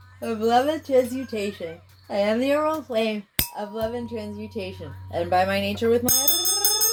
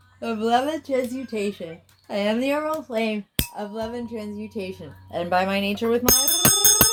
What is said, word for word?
of Levin Transmutation. I am the Emerald Flame of Levin Transmutation, and by my nature with my